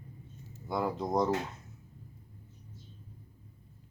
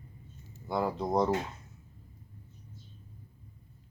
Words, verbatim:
Зараз довару